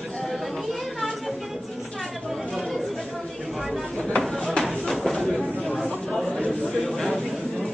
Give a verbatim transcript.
Niye